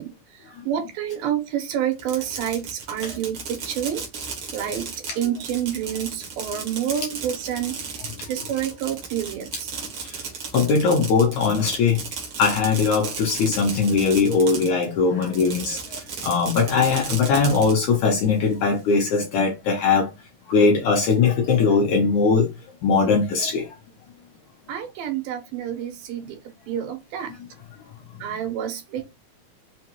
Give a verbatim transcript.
What kind of historical sites are you picturing? Like ancient ruins or more recent historical periods? A bit of both, honestly. I had loved to see something really old like Roman ruins, uh, but I but I am also fascinated by places that have played a significant role in more modern history. I can definitely see the appeal of that. I was pic-